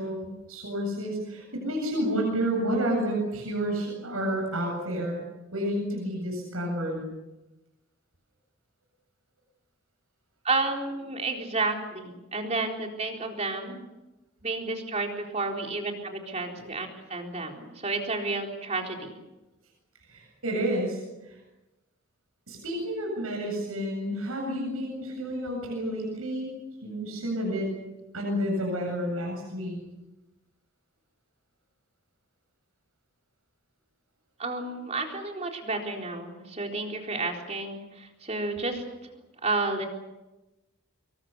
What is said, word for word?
sources, it makes you wonder what other cures are out there waiting to be discovered. Um, exactly. And then to think of them being destroyed before we even have a chance to understand them. So it's a real tragedy. It is. Speaking of medicine, have you been feeling okay lately? You seem a bit under the weather last week. Um, I'm feeling much better now. So thank you for asking. So just uh